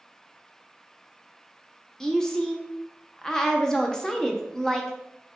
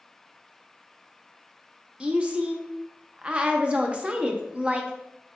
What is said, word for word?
You see, I I was all excited, like